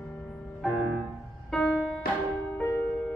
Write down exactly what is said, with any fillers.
(no speech)